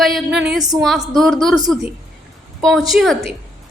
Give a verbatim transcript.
યજ્ઞની સુવાસ દૂર દૂર સુધી પહોંચી હતી.